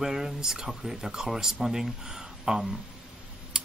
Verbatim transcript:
variance, calculate the corresponding um,